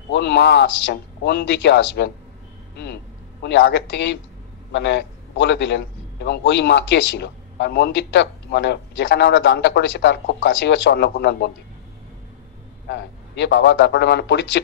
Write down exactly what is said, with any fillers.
কোন মা আসছেন, কোন দিকে আসবেন, হুম উনি আগের থেকেই মানে বলে দিলেন। এবং ওই মা কে ছিল, আর মন্দিরটা মানে যেখানে আমরা দানটা করেছি তার খুব কাছেই হচ্ছে অন্নপূর্ণার মন্দির। হ্যাঁ, দিয়ে বাবা তারপরে মানে পরিচিত